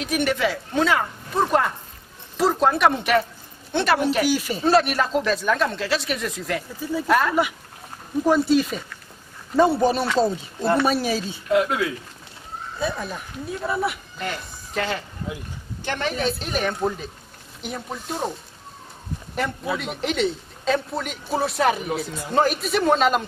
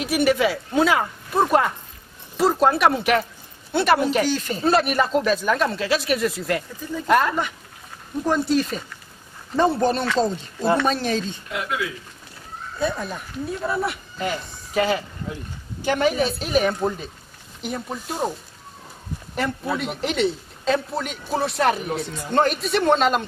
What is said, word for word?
Itin de fait, Mouna, pourquoi? Pourquoi? Nkamunke? Nkamunke? Ndoni la koubez là, Nkamunke, qu'est-ce que je suis fait? Ah là, Nkonti fait. Non bon non koudi. Oumanya idi. Eh bébé. Eh Allah, ndi brana. Eh, qu'est? Ali. Kema il est il est impoli. Il est impoli trop. Impoli, il est impoli colossal. Non, il c'est mon alam.